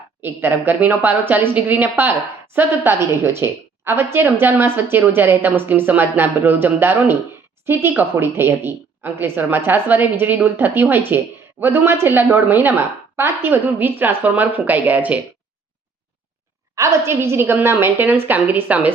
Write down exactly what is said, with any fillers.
એક તરફ ગરમીનો પારો ચાલીસ ડિગ્રીને પાર સતત આવી રહ્યો છે. આ વચ્ચે રમજાન માસ વચ્ચે રોજા રહેતા મુસ્લિમ સમાજના રોજમદારોની સ્થિતિ કફોડી થઈ હતી. અંકલેશ્વરમાં છાસવારે વીજળી ડૂલ થતી હોય છે. વધુમાં છેલ્લા દોઢ મહિનામાં પાંચથી વધુ વીજ ટ્રાન્સફોર્મર ફૂંકાઈ ગયા છે. આ વચ્ચે વીજ નિગમના મેન્ટેનન્સ કામગીરી સામે